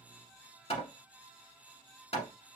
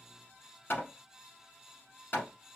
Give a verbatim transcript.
(no speech)